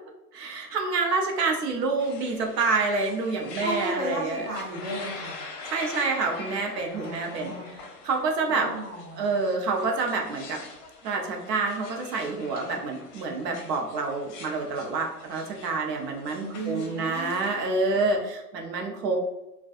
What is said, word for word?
ทำงานราชการสิลูก ดีจะตาย อะไร ดูอย่างแมพ่อ แม่เปอ็นราชไรอย่างเงี้ย การอยู่ด้วยไหมคะ? ใช่ ๆ ค่ะ คุณแม่เป็น คุณแม่เป็น เขาก็จะแบบ เออ เขาก็จะแบบเหมือนกับราชการ เขาก็จะใส่หัวแบบเหมือน เหมือนแบบบอกเรามาโดยตลอดว่า ราชการเนี่ยมันมั่นคงนะ เออ มันมั่นคง